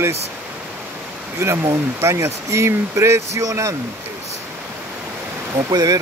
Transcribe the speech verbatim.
y unas montañas impresionantes, como puede ver.